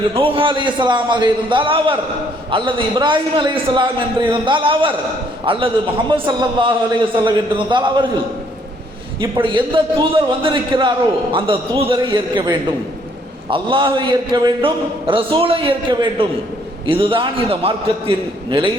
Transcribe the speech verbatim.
நூஹ் அலைஹிஸ்ஸலாமாக இருந்தால் அவர், அல்லது இப்ராஹிம் அலைஹிஸ்ஸலாம் என்று இருந்தால் அவர், அல்லது முஹம்மது ஸல்லல்லாஹு அலைஹி வஸல்லம் என்று இருந்தால் அவர்கள். இப்படி எந்த தூதர் வந்திருக்கிறாரோ அந்த தூதரை ஏற்க வேண்டும், அல்லாஹ்வை ஏற்க வேண்டும், ரசூலை ஏற்க வேண்டும். இதுதான் இந்த மார்க்கத்தின் நிலை.